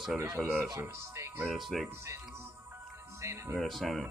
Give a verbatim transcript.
So this other, so let us think. Let us send it.